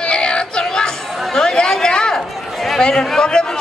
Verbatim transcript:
No, ya, ya. Pero el pobre